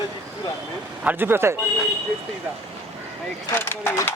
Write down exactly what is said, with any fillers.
అది చూపిస్తాయి.